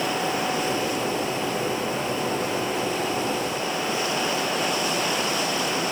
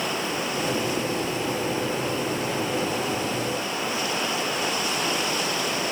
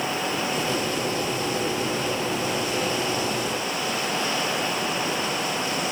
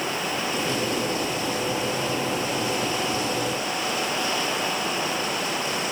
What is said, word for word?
(no speech)